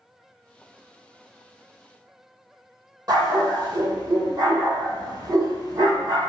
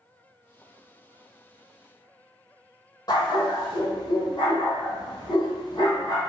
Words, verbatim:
(no speech)